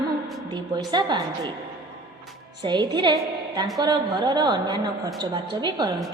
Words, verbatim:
ଦୁଇ ପଇସା ପାଆନ୍ତି। ସେଇଥିରେ ତାଙ୍କର ଘରର ଅନ୍ୟାନ୍ୟ ଖର୍ଚ୍ଚ ବାଚ ବି କରନ୍ତି।